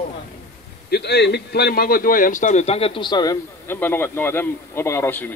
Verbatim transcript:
Dit, hey, ik plan maar goed doen, hem staan, dank je toestaan, hem, hem ben nog het, nog het, hem, op een rosje.